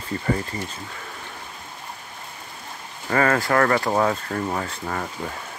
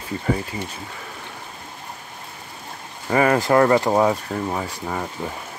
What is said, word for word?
if you pay attention. Uh, sorry about the live stream last night, but